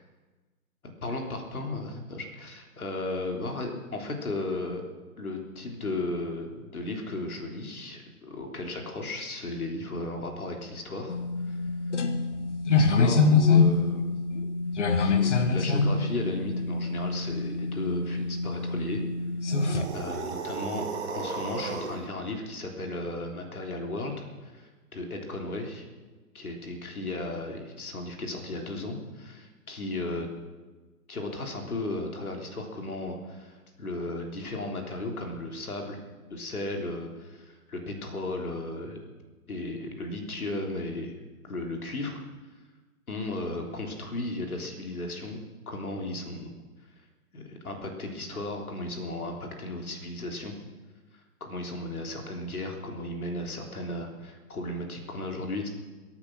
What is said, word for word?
Parlant de parpaing, euh, non, je- euh, bah, en fait, euh, le type de, de livre que je lis, auquel j'accroche, c'est les livres en rapport avec l'histoire. Does that make L'histoire sense? ou euh, Does that make bio- la sense? géographie à la limite, mais en général, c'est les deux finissent par être liés. So, Euh, notamment, en ce moment, je suis en train de lire un livre qui s'appelle euh, Material World de Ed Conway, qui a été écrit, il y a- c'est un livre qui est sorti il y a deux ans, qui, euh, qui retrace un peu euh, à travers l'histoire comment le différents matériaux comme le sable, le sel, euh, le pétrole euh, et le lithium et le, le cuivre ont euh, construit la civilisation, comment ils ont euh, impacté l'histoire, comment ils ont impacté nos civilisations, comment ils ont mené à certaines guerres, comment ils mènent à certaines euh, problématiques qu'on a aujourd'hui,